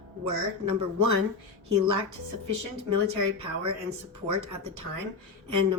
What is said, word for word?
were, number one, he lacked sufficient military power and support at the time, and